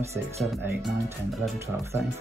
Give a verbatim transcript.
six, seven, eight, nine, ten, eleven, twelve, thirteen,